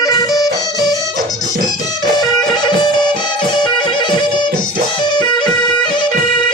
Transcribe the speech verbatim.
(no speech)